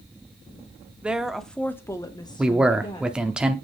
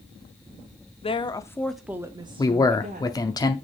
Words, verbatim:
There a fourth bullet, Miss We were, dead. within ten